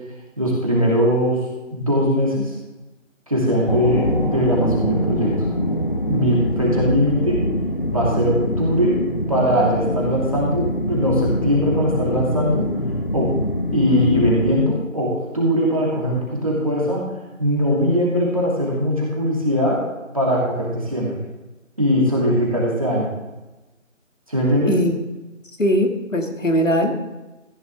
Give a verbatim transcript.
los primeros dos meses que sean de diagramación de proyectos. Mi fecha límite va a ser octubre para ya estar lanzando, o septiembre para estar lanzando o, y, y vendiendo, octubre para coger un poquito de fuerza, noviembre para hacer mucha publicidad para coger diciembre y solidificar este año. ¿Sí me entiendes? Sí, sí, pues general.